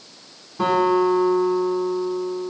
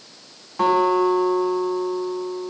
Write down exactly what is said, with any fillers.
(no speech)